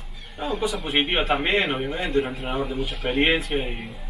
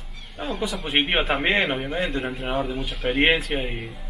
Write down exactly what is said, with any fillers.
No, cosas positivas también, obviamente, un entrenador de mucha experiencia y